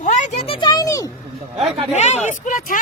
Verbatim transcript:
ভয় যেতে চাইনি স্কুলে